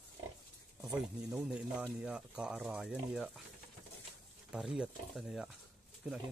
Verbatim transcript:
voi ni no nei na nia ka arai ania pariat ania kina